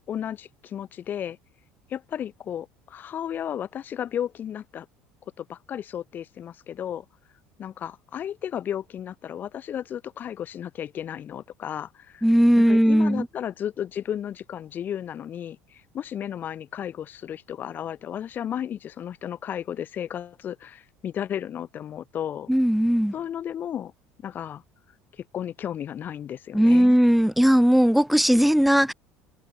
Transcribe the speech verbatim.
同じ気持ちで、やっぱりこう、母親は私が病気になったことばっかり想定してますけど、なんか相手が病気になったら私がずっと介護しなきゃいけないのとか、うだから今だっーん。たらずっと自分の時間自由なのに、もし目の前に介護する人が現れたら、私は毎日その人の介護で生活乱れるのって思うと、うんうん。そういうのでも、なんか結婚に興味がないんですようね。ーん、いや、もうごく自然な